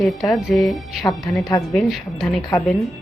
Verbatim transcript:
এটা যে সাবধানে থাকবেন, সাবধানে খাবেন।